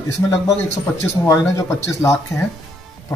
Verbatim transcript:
इसमें लगभग एक सौ पच्चीस मोबाइल हैं जो पच्चीस लाख के हैं।